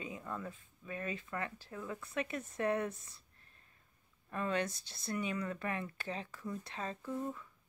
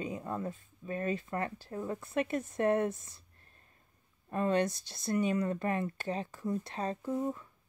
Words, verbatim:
on the very front. It looks like it says, oh, it's just the name of the brand, Gakutaku.